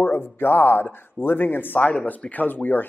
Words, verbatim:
of God living inside of us because we are